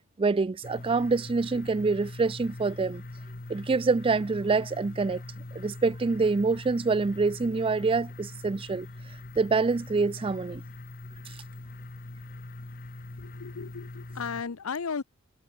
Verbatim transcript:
weddings. A calm destination can be refreshing for them. It gives them time to relax and connect. Respecting their emotions while embracing new ideas is essential. The balance creates harmony. And I